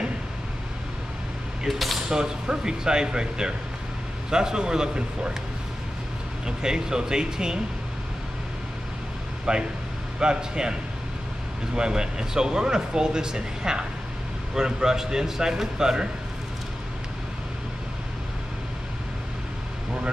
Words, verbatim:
It's, so it's a perfect size right there. So that's what we're looking for. Okay, so it's eighteen by about ten is where I went. And so we're going to fold this in half. We're going to brush the inside with butter.